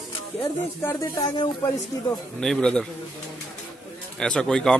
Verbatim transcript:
कर दे कर दे टांगे ऊपर इसकी तो नहीं ब्रदर, ऐसा कोई काम